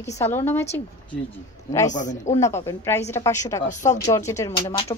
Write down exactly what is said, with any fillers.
কি সালোয়ার না ম্যাচিং? জি জি, ওড়না পাবেন, ওড়না পাবেন। প্রাইস এটা পাঁচশো টাকা, সফট জর্জেটের মধ্যে মাত্র